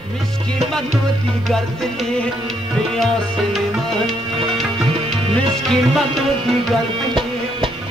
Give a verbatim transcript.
Miskin magnoti gardini Riyas liman Miskin magnoti gardini